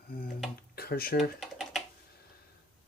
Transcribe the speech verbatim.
um, kosher